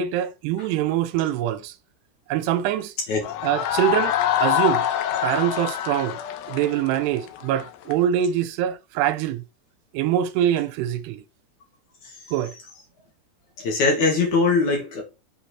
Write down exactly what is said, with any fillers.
create a huge emotional walls. And sometimes Yeah. uh, children assume parents are strong, they will manage, but old age is uh, fragile emotionally and physically. Go ahead. Yes, as, as you told, like